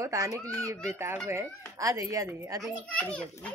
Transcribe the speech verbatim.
आने के लिए बेताब है। आ जाइए आ जाइए आ जाइए।